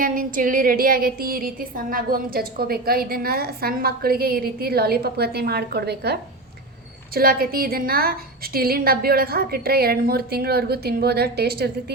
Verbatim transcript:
ನಿನ್ನ ಚಿಗಳಿ ರೆಡಿ ಆಗೈತಿ, ಈ ರೀತಿ ಸಣ್ಣ ಆಗುವಂಗೆ ಜಜ್ಕೋಬೇಕು. ಇದನ್ನು ಸಣ್ಣ ಮಕ್ಕಳಿಗೆ ಈ ರೀತಿ ಲಾಲಿಪಾಪ್ ಗತೆ ಮಾಡಿಕೊಡ್ಬೇಕು. ಚಲೋ ಆಕೈತಿ. ಇದನ್ನು ಸ್ಟೀಲಿನ ಡಬ್ಬಿ ಒಳಗೆ ಹಾಕಿಟ್ರೆ ಎರಡು ಮೂರು ತಿಂಗಳವರೆಗೂ ತಿನ್ಬೋದು. ಟೇಸ್ಟ್ ಇರ್ತೈತಿ.